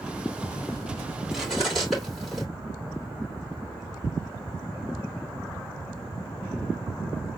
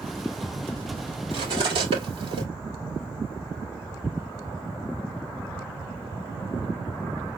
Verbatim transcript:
(no speech)